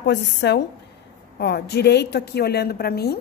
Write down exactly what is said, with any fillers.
posição, ó, direito aqui olhando pra mim.